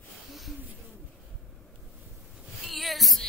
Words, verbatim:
Yes.